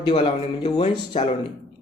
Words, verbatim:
वालाओने म्हणजे वंश चालवणे।